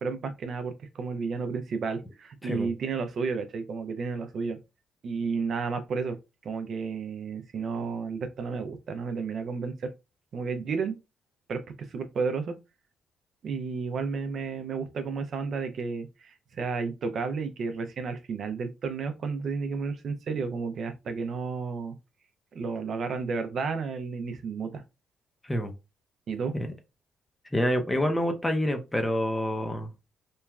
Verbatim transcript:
pero más que nada porque es como el villano principal Sí, y po. tiene lo suyo, ¿cachai? Como que tiene lo suyo. Y nada más por eso, como que si no, el resto no me gusta, no me termina de convencer. Como que Jiren, pero es porque es súper poderoso. Y igual me, me, me gusta como esa onda de que sea intocable y que recién al final del torneo es cuando tiene que ponerse en serio, como que hasta que no lo, lo agarran de verdad, él ni, ni se inmuta. Sí, po. ¿Y tú? Eh, sí, a mí igual me gusta Jiren, pero